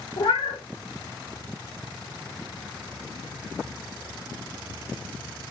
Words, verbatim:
(no speech)